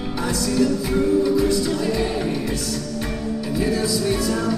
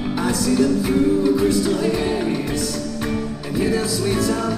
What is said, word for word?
I see them through crystal haze and hear their sweet sound